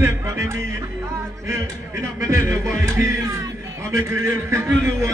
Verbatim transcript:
Step on me, you know, me tell you what it is. I make you